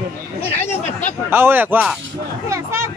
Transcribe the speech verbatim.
阿辉啊，瓜。